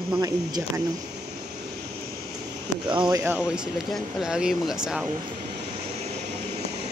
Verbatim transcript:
Mga Indiano. Nag-away-away sila dyan. Palagi yung mag-asawa.